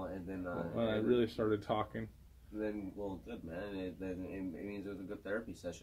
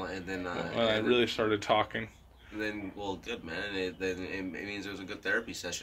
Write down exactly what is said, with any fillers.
And then uh, well, I really started talking. Then, well, good, man. It, then it means there's a good therapy session.